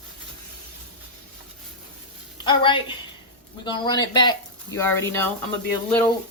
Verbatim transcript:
All right, we're gonna run it back. You already know I'm gonna be a little